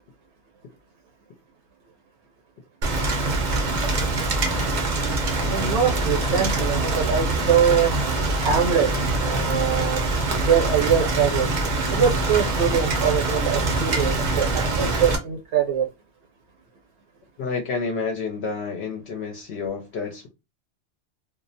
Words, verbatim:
Not recently, but I saw Hamlet uh, there a year ago. It was so brilliant original experience. The actors were incredible. I can imagine the intimacy of that